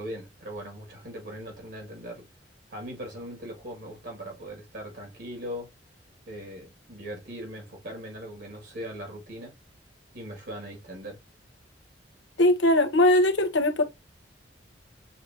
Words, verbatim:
bien, pero bueno, mucha gente por ahí no termina de entenderlo. A mí personalmente los juegos me gustan para poder estar tranquilo, eh, divertirme, enfocarme en algo que no sea la rutina y me ayudan a distender. Sí, claro. Bueno, de hecho también por